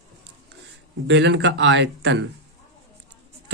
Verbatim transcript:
बेलन का आयतन